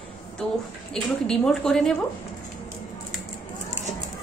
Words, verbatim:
তো এগুলোকে ডিমোল্ড করে নেব।